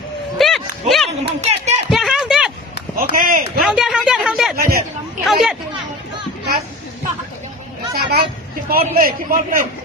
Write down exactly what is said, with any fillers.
Tiết, tiết, tiết, tiết, không tiết. Ok. Không tiết, không tiết, không tiết, không tiết. Sao bác? Chip ball đi, chip ball đi.